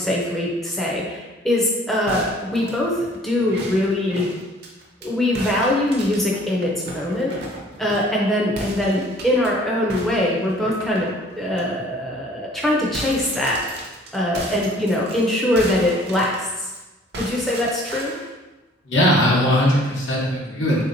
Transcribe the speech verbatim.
safely say, is uh, we both do really, we value music in its moment, uh, and then and then in our own way, we're both kind of uh, trying to chase that uh, and, you know, ensure that it lasts. Would you say that's true? Yeah, I one hundred percent agree with